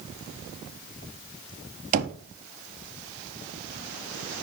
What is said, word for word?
(no speech)